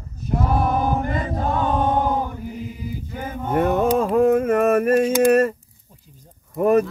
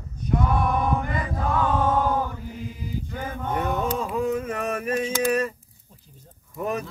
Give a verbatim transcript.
شام تاریک ما جهان ناله خود